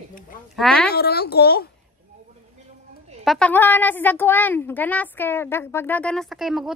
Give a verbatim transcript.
Ha? Ko. Papanguha na si Dagkuan. Ganas kay pag daganas ta kay mag